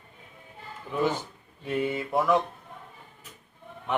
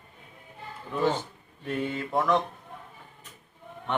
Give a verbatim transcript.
Terus oh. di pondok